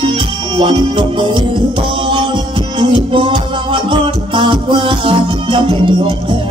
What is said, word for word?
วันนกเอ๋ยบอลตุยบอลละวันอดปากว่าจะเป็นนกเอ๋